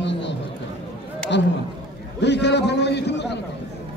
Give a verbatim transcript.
Allah. Duy telefonumu YouTube.